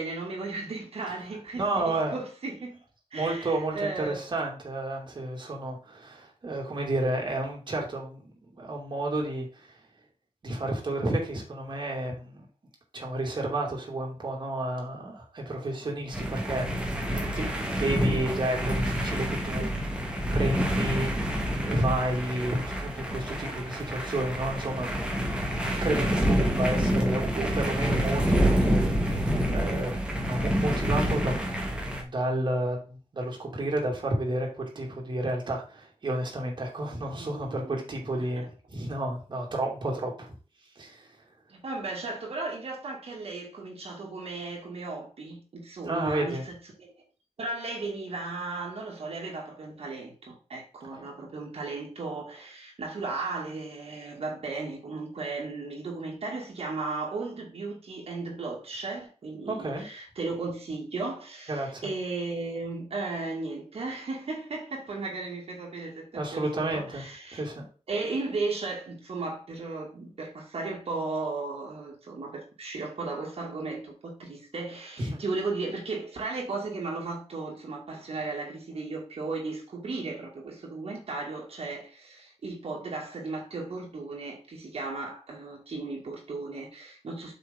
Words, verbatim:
Non mi voglio addentrare in questi no, discorsi. Molto, molto eh. interessante, anzi sono, eh, come dire, è un certo è un modo di, di fare fotografia che secondo me è, diciamo, riservato, se vuoi, un po', no, a, ai professionisti, perché ti devi, cioè, che tu prendi e vai in questo tipo di situazioni, no? Insomma, credo che tu debba essere perlomeno molto eh, motivato da, dal, dallo scoprire, dal far vedere quel tipo di realtà. Io onestamente, ecco, non sono per quel tipo di... no, no, troppo, troppo. Vabbè, certo, però in realtà anche lei è cominciato come, come hobby, insomma, ah, nel senso che però lei veniva, non lo so, lei aveva proprio un talento, ecco, aveva proprio un talento naturale, va bene, comunque il documentario si chiama Old Beauty and Bloodshed, quindi okay. Te lo consiglio. Grazie. E eh, niente, poi magari mi fai sapere se te assolutamente. Sì, sì. E invece, insomma, per, per passare un po', insomma, per uscire un po' da questo argomento un po' triste, ti volevo dire, perché fra le cose che mi hanno fatto, insomma, appassionare alla crisi degli oppioidi e scoprire proprio questo documentario c'è il podcast di Matteo Bordone che si chiama uh, Tienimi Bordone. Non so